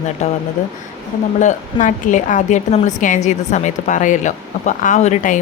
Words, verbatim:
കേട്ടോ വന്നത്. അപ്പോൾ നമ്മൾ നാട്ടിൽ ആദ്യമായിട്ട് നമ്മൾ സ്കാൻ ചെയ്യുന്ന സമയത്ത് പറയുമല്ലോ, അപ്പോൾ ആ ഒരു ടൈം